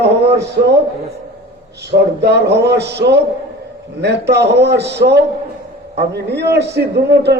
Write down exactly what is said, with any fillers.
হওয়ার শখ, সর্দার হওয়ার শখ, নেতা হওয়ার শখ, আমি নিয়ে আসছি দুটোটা